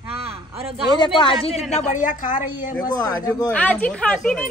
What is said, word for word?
हाँ, और गाँव में देखो आजी कितना बढ़िया खा रही है। देखो आजी को आजी खाती नहीं